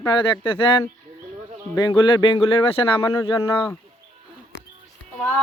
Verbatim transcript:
আপনারা দেখতেছেন বেঙ্গুলের বেঙ্গুলের বাসা নামানোর জন্য